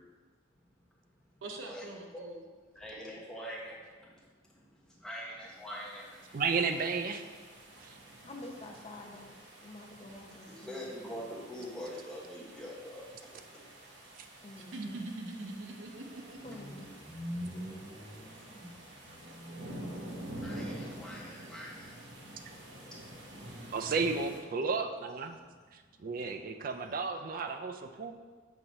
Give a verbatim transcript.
What's up? Hanging and flying. Hanging and flying. Hanging and banging. I'm just outside. Man, you going to the pool party, so I know you be outside. I'll say you gonna pull up, nah. Yeah, because my dogs know how to host a pool.